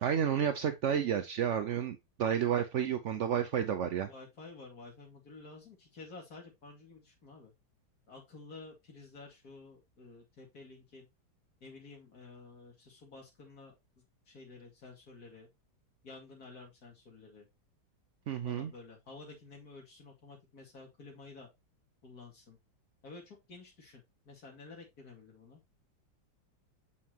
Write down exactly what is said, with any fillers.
Aynen onu yapsak daha iyi gerçi ya. Arduino'nun dahili Wi-Fi yok. Onda Wi-Fi de var ya. Wi-Fi var. Wi-Fi modülü lazım ki keza sadece panjur gibi düşünme abi. Akıllı prizler şu e, T P-Link'i ne bileyim e, işte su baskınına şeyleri, sensörleri, yangın alarm sensörleri Hı hı. falan böyle. Havadaki nemi ölçsün otomatik mesela klimayı da kullansın. Ya böyle çok geniş düşün. Mesela neler eklenebilir buna?